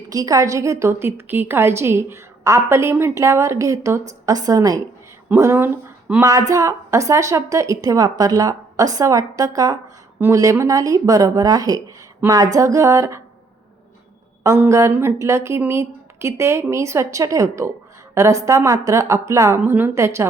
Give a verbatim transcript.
जितकी काळजी घेतो तितकी काळजी आपली म्हटल्यावर घेतोच असं नाही. म्हणून माझा असा शब्द इथे वापरला असं वाटतं का? मुले म्हणाली, बरोबर आहे. माझं घर अंगण म्हटलं की मी की ते मी स्वच्छ ठेवतो. रस्ता मात्र आपला म्हणून त्याच्या